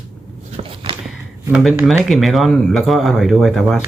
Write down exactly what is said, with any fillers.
มันเป็นมันให้กลิ่นเบคอนแล้วก็อร่อยด้วยแต่ว่า